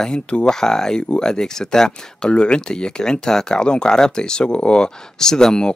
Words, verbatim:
hintu waxa ay u adeegsataa qalluucinta iyo kicinta kacdoonka carabta isaga oo sida